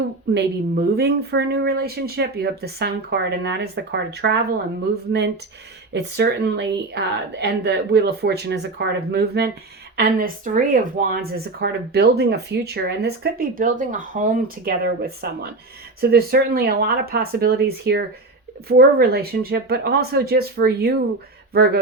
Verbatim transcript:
maybe moving for a new relationship, you have the Sun card, and that is the card of travel and movement. It's certainly, uh, and the Wheel of Fortune is a card of movement. And this Three of Wands is a card of building a future. And this could be building a home together with someone. So there's certainly a lot of possibilities here for a relationship, but also just for you, Virgo,